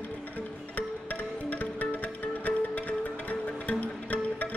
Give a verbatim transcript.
(no speech)